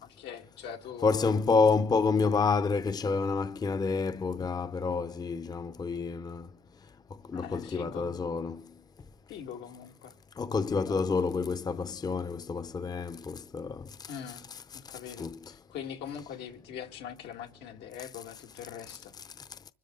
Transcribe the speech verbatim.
Ok, cioè tu... Forse un po', un po' con mio padre che aveva una macchina d'epoca, però sì, diciamo, poi eh, ho- l'ho Eh, coltivato da figo, solo. figo comunque. Ho coltivato da solo poi questa passione, questo passatempo, questo Mm, ho capito. tutto. Quindi comunque ti, ti piacciono anche le macchine d'epoca e tutto il resto.